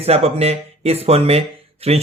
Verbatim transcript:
से आप अपने इस फोन में